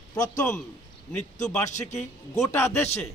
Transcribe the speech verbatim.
প্রথম মৃত্যু বার্ষিকী গোটা দেশে